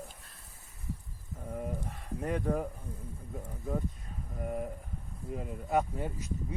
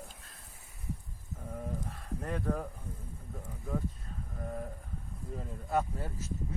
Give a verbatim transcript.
neydi gört üyeleri akmer